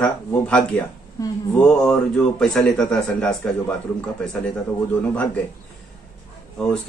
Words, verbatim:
था वो भाग गया, वो और जो पैसा लेता था संडास का, जो बाथरूम का पैसा लेता था, वो दोनों भाग गए। और